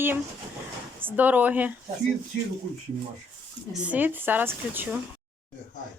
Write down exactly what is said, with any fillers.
їм з дороги. Світ, світ включи, Маш. Світ, зараз включу. Хай.